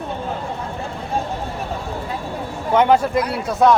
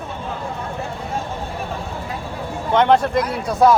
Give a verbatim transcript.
কয় মাসের প্রেগনেন্ট চাচা?